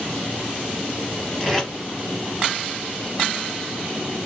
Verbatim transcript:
(no speech)